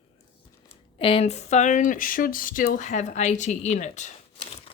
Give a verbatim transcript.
And phone should still have eighty in it.